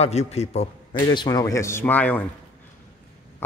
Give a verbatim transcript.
Love you people. Look at this one over here smiling.